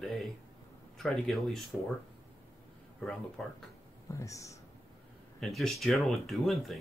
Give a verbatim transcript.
a day. Try to get at least four around the park. Nice. And just generally doing things.